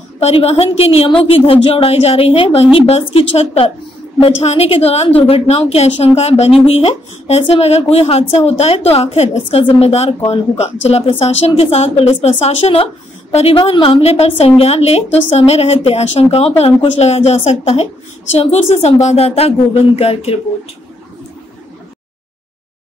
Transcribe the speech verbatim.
परिवहन के नियमों की धज्जियां उड़ाई जा रही है। वहीं बस की छत पर बैठाने के दौरान दुर्घटनाओं की आशंकाएं बनी हुई है। ऐसे में अगर कोई हादसा होता है तो आखिर इसका जिम्मेदार कौन होगा? जिला प्रशासन के साथ पुलिस प्रशासन और परिवहन मामले पर संज्ञान ले तो समय रहते आशंकाओं पर अंकुश लगाया जा सकता है। जौनपुर से संवाददाता गोविंद गर्ग की रिपोर्ट।